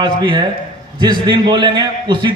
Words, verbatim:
भी है, जिस दिन बोलेंगे उसी